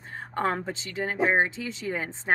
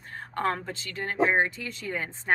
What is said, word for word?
Um, but she didn't bare her teeth, she didn't snap